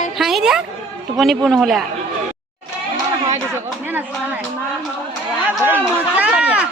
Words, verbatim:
হাঁহি দিয়া টোপনি পূৰ নহ'লে